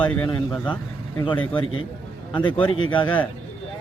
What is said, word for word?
வேணும் என்பதுதான் எங்களுடைய கோரிக்கை. அந்த கோரிக்கைக்காக